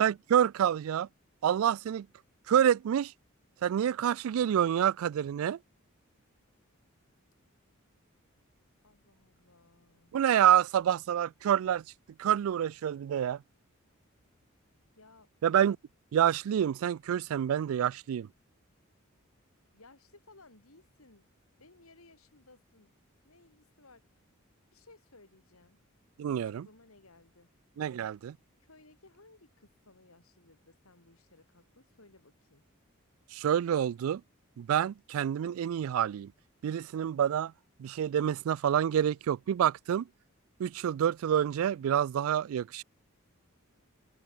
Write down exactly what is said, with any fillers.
Sen kör kal ya. Allah seni kör etmiş. Sen niye karşı geliyorsun ya kaderine? Bu ne ya, sabah sabah körler çıktı. Körle uğraşıyoruz bir de ya. Ya Ya ben yaşlıyım. Sen körsen ben de yaşlıyım. yaşlı falan değilsin. Benim yarı yaşımdasın. Ne ilgisi var? Bir şey söyleyeceğim. Dinliyorum. Aklıma ne geldi? Ne geldi? Köydeki hangi kız sana yaşlı dedi de sen bu işlere kalktın? Söyle bakayım. Şöyle oldu. Ben kendimin en iyi haliyim. Birisinin bana bir şey demesine falan gerek yok. Bir baktım üç yıl dört yıl önce biraz daha yakışıklı.